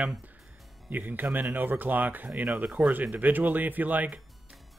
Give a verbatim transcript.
You can come in and overclock, you know, the cores individually if you like.